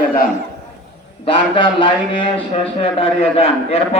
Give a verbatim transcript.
যান, যার যার লাইনে শেষে দাঁড়িয়ে যান। এরপর